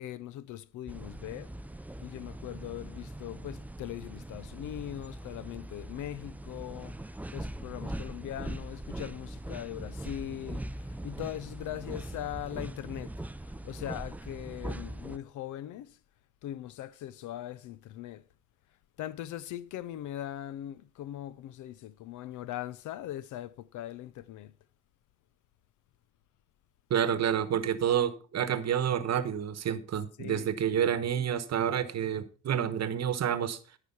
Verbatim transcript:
eh, nosotros pudimos ver, y yo me acuerdo haber visto pues televisión de Estados Unidos, claramente de México, pues, programas colombianos, escuchar música de Brasil, y todo eso es gracias a la internet, o sea, a que muy jóvenes tuvimos acceso a ese internet. Tanto es así que a mí me dan como, ¿cómo se dice? Como añoranza de esa época de la internet. Claro, claro, porque todo ha cambiado rápido, siento. Sí, Desde que yo era niño hasta ahora que, bueno, cuando era niño usábamos